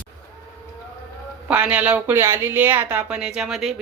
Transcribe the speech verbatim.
पाण्याला उकळी आलेली आहे. आता आपण याच्यामध्ये